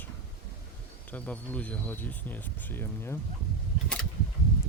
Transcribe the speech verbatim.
Trzeba w luzie chodzić, nie jest przyjemnie.